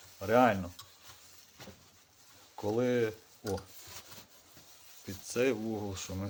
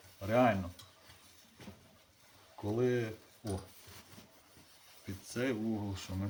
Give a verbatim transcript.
Реально. Коли... О! Під цей вугол, що ми